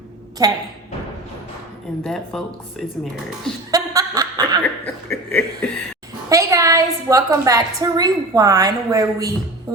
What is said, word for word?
Okay. And that, folks, is marriage. Hey guys, welcome back to Rewind, where we